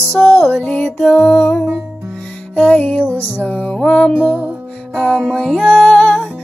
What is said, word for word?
Solidão é ilusão, amor, amanhã